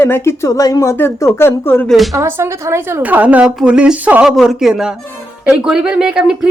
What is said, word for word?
নাকি চোলাই মদের দোকান করবে। আমার সঙ্গে থানায় চলুন। থানা পুলিশ সব ওর কেনা। এই গরিবের মেয়েকে আপনি